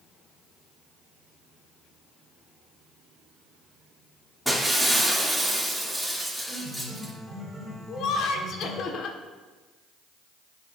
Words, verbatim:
What?